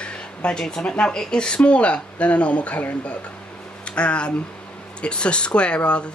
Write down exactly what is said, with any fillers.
by Jade Summit. Now it is smaller than a normal colouring book. Um, it's a square rather